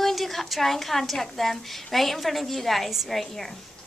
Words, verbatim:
I'm going to try and contact them right in front of you guys, right here.